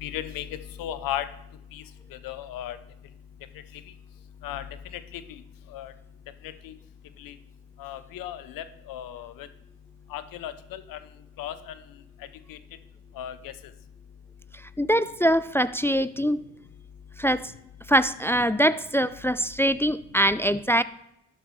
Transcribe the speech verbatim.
period make it so hard to piece together, or defi- definitely be uh, definitely be uh, definitely uh, we are left uh, with archaeological and clause and educated uh, guesses. That's uh, frustrating. Frus- frus- uh, that's uh, frustrating and exact.